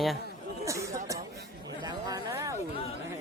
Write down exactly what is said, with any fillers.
nha.